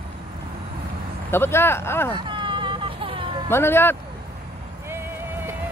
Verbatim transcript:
Dapat gak? Ah. Mana lihat?